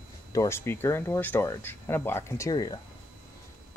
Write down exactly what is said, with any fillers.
door speaker and door storage, and a black interior.